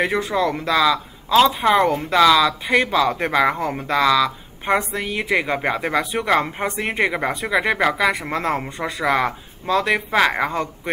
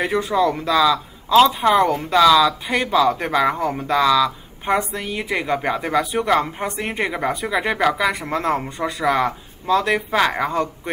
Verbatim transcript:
也就是说我们的 author 我们的 table 对吧？然后我们的 person 一这个表对吧？修改我们 person 一这个表，修改这表干什么呢？我们说是 modify， 然后